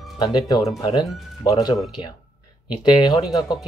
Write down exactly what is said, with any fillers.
반대편 오른팔은 멀어져 볼게요. 이때 허리가 꺾이지